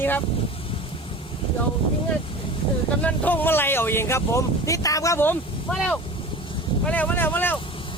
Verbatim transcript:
นี่ครับเดี๋ยวนี่กำนันท่องมาไล่เอาเองครับผมติดตามครับผมมาเร็วมาเร็วมาเร็วมาเร็ว